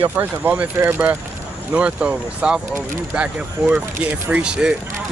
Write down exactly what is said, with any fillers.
Yo, first enrollment fair, bro. North over, south over. You back and forth, getting free shit.